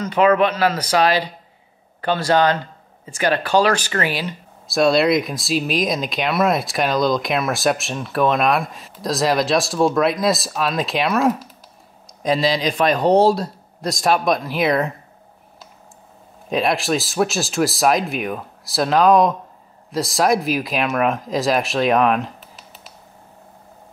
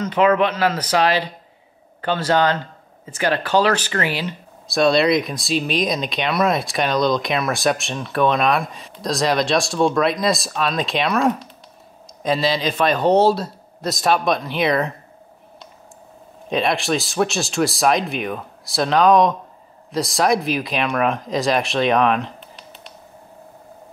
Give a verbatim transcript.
Power button on the side comes on. It's got a color screen. So there you can see me and the camera. It's kind of a little camera reception going on. It does have adjustable brightness on the camera. And then if I hold this top button here, it actually switches to a side view. So now the side view camera is actually on.